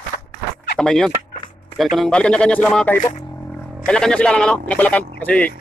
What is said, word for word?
kamay nyo yun. Ganito nang bali kanya-kanya sila mga kahipo. Kanya-kanya sila ng ano, pinagbalatan kasi